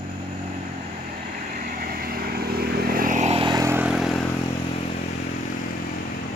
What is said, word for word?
(no speech)